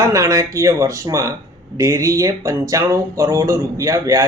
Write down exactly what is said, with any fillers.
આ નાણાકીય વર્ષમાં ડેરીએ પંચાણું કરોડ રૂપિયા વ્યાજ